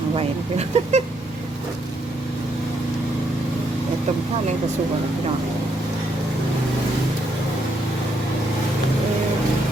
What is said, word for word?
ไว้นะพี่น้องแต่ต้มข้าวแรงกระสุนนะพี่น้อง